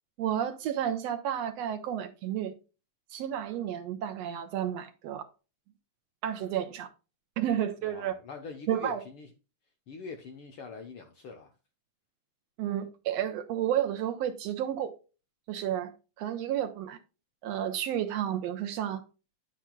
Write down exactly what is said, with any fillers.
我计算一下大概购买频率，起码一年大概要再买个二十件以上，就哇，是那这一个月就外平均一个月平均下来一两次了。嗯，呃，我有的时候会集中购，就是可能一个月不买，呃，去一趟，比如说上